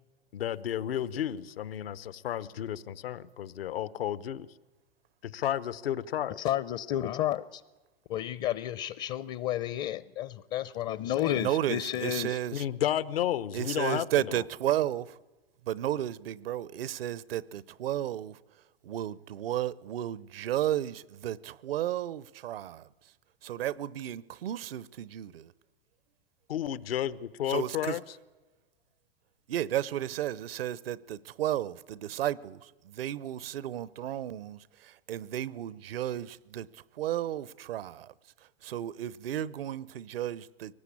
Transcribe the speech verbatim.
that they're real Jews. I mean, as, as far as Judah is concerned, because they're all called Jews. The tribes are still the tribes. The tribes are still uh-huh. the tribes. Well, you got to show me where they at. That's that's what I'm notice, saying. Notice it says. I mean, God knows. It we says don't have that the twelve. But notice, big bro. It says that the twelve will dwell, will judge the twelve tribes. So that would be inclusive to Judah. Who will judge the twelve so tribes? Yeah, that's what it says. It says that the twelve, the disciples, they will sit on thrones and they will judge the twelve tribes. So if they're going to judge the